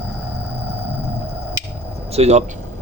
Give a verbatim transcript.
睡着。